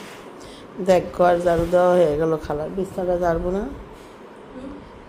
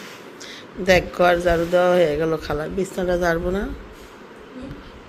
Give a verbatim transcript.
দেখ ঘর ঝাড়ু দেওয়া হয়ে গেল, খালা বিছনাটা ঝাড়বো না?